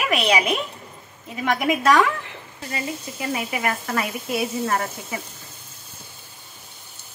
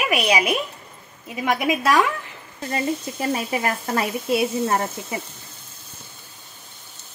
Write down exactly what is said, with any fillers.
వేయాలి. ఇది మగ్గనిద్దాం. చూడండి చికెన్ అయితే వేస్తున్నా. ఇది కేజీన్నర చికెన్.